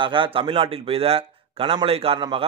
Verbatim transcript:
தமிழ்நாட்டில் பெய்த கனமழை காரணமாக